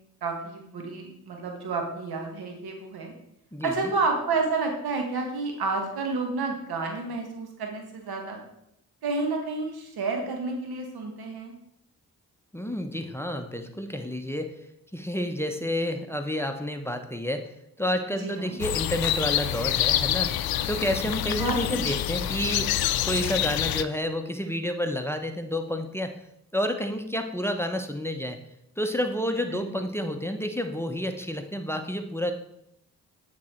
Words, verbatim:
काफ़ी बुरी मतलब जो आपकी याद है ये वो है। जी, अच्छा जी। तो आपको ऐसा लगता है क्या कि आजकल लोग ना गाने महसूस करने से ज़्यादा कहीं न कहीं शेयर करने के लिए सुनते हैं? हुँ, जी हाँ, बिल्कुल कह लीजिए कि जैसे अभी आपने बात कही है, तो आजकल जी तो हाँ। देखिए इंटरनेट वाला दौर है, है ना? तो कैसे हम कई बार देखिए देखते हैं कि कोई-सा गाना जो है वो किसी वीडियो पर लगा देते हैं दो पंक्तियाँ और कहेंगे कि आप पूरा गाना सुनने जाएँ, तो सिर्फ़ वो जो दो पंक्तियाँ होती हैं ना देखिए वो ही अच्छी लगती हैं, बाकी जो पूरा